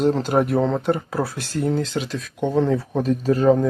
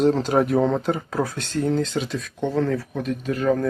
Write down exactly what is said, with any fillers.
Радіометр професійний, сертифікований, входить в державний